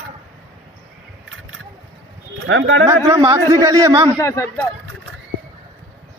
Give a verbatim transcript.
Ma'am काढा, mask निकालिए ma'am.